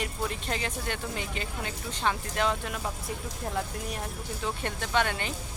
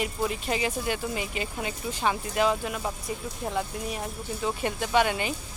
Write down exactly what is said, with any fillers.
এর পরীক্ষা গেছে যেহেতু মেয়েকে এখন একটু শান্তি দেওয়ার জন্য ভাবছি একটু খেলাতে নিয়ে আসবো, কিন্তু ও খেলতে পারে নাই।